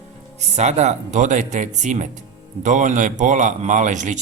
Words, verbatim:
Sada dodajte cimet. Dovoljno je pola male žličice.